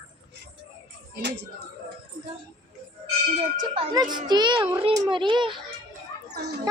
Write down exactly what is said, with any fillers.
ஒரே மாதிரி